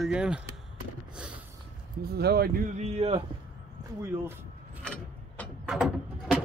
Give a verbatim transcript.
again. This is how I do the uh, wheels.